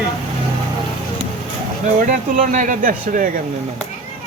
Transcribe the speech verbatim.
ওটার তুলনায় এটা দেড়শো টাকা কেমন না